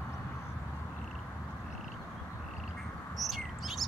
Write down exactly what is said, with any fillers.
(no speech)